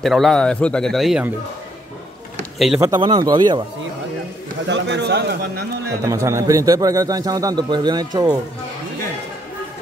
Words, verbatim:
Perolada de fruta que traían, ¿ve? Y ahí le falta banano todavía, va. Sí, vaya. Y falta no, la manzana. Falta manzana. Pero entonces, ¿por qué le están echando tanto? Pues habían hecho